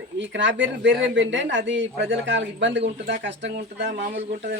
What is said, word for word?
ఈ crop berry berry ఏం పెట్టండి, అది ప్రజలకు ఇబ్బందిగా ఉంటుందా, కష్టంగా ఉంటుందా, మామూలుగా ఉంటుందా?